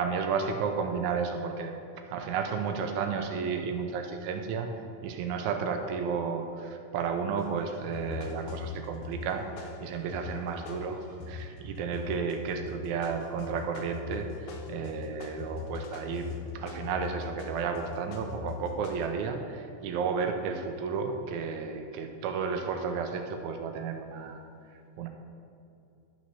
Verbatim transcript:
a mí es básico combinar eso, porque al final son muchos años y, y mucha exigencia, y si no es atractivo para uno, pues eh, la cosa se complica y se empieza a hacer más duro, y tener que, que estudiar contracorriente eh, lo cuesta. Y al final es eso, que te vaya gustando poco a poco, día a día, y luego ver el futuro, que, que todo el esfuerzo que has hecho pues va a tener una, una